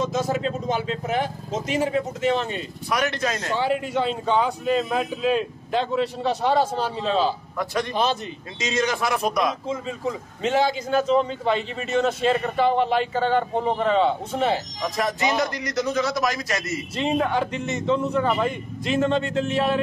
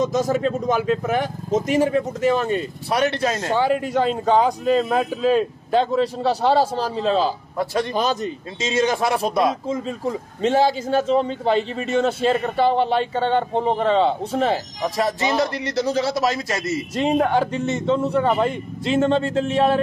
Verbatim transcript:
तो दस रुपए फुट वॉलपेपर है, वो तीन रुपए फुट देवांगे। सारे डिजाइन है, सारे डिजाइन, घास ले, मेट ले, डेकोरेशन का सारा सामान मिलेगा। अच्छा जी, हाँ जी, इंटीरियर का सारा सौदा बिल्कुल बिल्कुल मिलेगा। किसने जो अमित भाई की वीडियो ने शेयर करता होगा, लाइक करेगा और फॉलो करेगा उसने। अच्छा, जींद और दिल्ली दोनों जगह तो भाई में चाहिए, जींद और दिल्ली दोनों जगह भाई। जींद में भी दिल्ली वाले